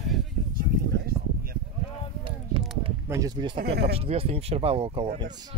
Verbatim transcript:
Będzie z dwudziestej piątej, przy dwudziestej mi przerwało około, więc...